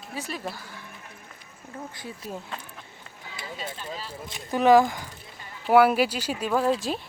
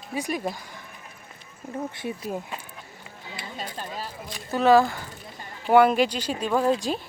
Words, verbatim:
दिसली का बघ शेती आहे. तुला वांग्याची शेती बघायची